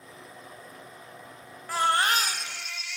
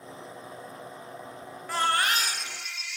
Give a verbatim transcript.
(no speech)